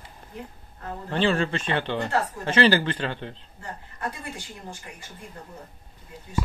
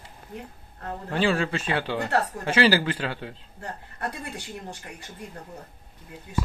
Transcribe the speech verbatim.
Нет? А вот они уже почти готовы. А что они так быстро готовят? Да. А ты вытащи немножко их, чтобы видно было тебе.